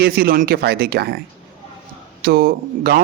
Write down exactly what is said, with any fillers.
केसी loan के फ़ायदे क्या हैं। तो गांव